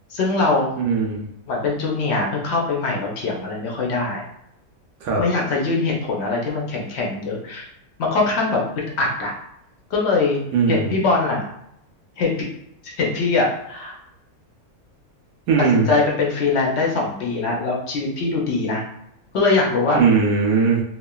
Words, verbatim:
ซึ่งเราอืมเหมือนเป็นจูเนียร์เพิ่งเข้าไปใหม่เราเถียงอะไรไม่ค่อยได้ไม่อยากจะยื่นเหตุผลอะไรที่มันแข็งๆเยอะมันค่อนข้างแบบอึดอัดอ่ะก็เลยเห็นพี่บอลอ่ะเห็นเห็นพี่อ่ะตัดสินใจไปเป็นฟรีแลนซ์ได้สองปีแล้วแล้วชีวิตพี่ดูดีนะก็เลยอยากรู้ว่า